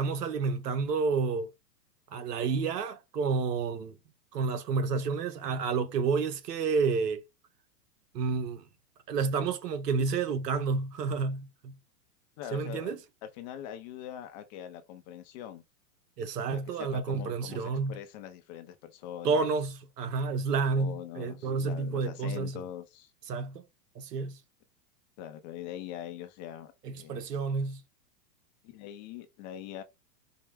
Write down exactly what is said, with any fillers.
estamos alimentando a la I A con, con las conversaciones. A, a lo que voy es que mm, la estamos como quien dice educando. ¿Sí Claro, o me sea, entiendes? al final ayuda a que a la comprensión, a que Exacto, a sepa la cómo, cómo se comprensión, expresan las diferentes personas, tonos, ajá, slang, eh, tonos, todo ese la- tipo los de cosas. acentos, Exacto, así es. claro, que de ahí a ellos ya, eh, Expresiones. y de ahí la I A.